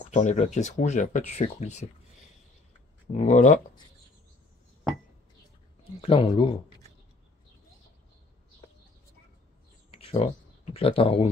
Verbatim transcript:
Tu enlèves la pièce rouge et après tu fais coulisser. Voilà. Donc là on l'ouvre. Tu vois. Donc là tu as un roulement.